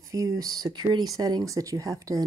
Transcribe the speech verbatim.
few security settings that you have to